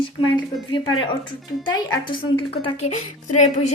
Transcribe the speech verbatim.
Mają tylko dwie pary oczu tutaj, a to są tylko takie, które poziomie